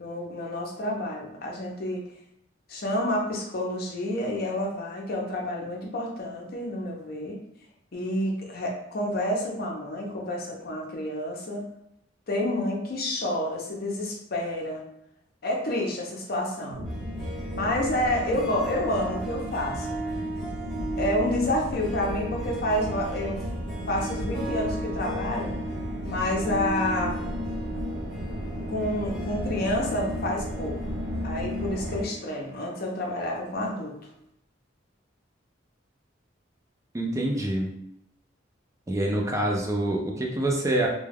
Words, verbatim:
no, no nosso trabalho. A gente chama a psicologia e ela vai, que é um trabalho muito importante, no meu ver, e re- conversa com a mãe, conversa com a criança. Tem mãe que chora, se desespera. É triste essa situação, mas é, eu, go- eu amo o que eu faço. É um desafio para mim, porque faz, eu faço os vinte anos que trabalho, mas a, com, com criança faz pouco. Aí por isso que eu estranho. Antes eu trabalhava com adulto. Entendi. E aí, no caso, o que que você